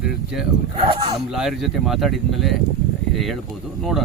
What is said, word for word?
ಜ ನಮ್ಮ ಲಾಯರ್ ಜೊತೆ ಮಾತಾಡಿದ ಮೇಲೆ ಹೇಳ್ಬೋದು, ನೋಡೋಣ.